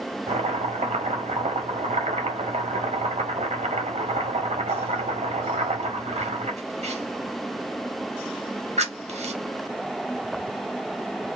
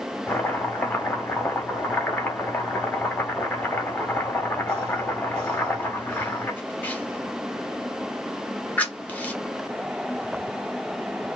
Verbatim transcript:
(no speech)